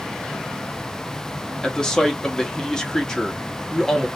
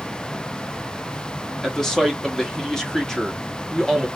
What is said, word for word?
At the sight of the hideous creature, we almost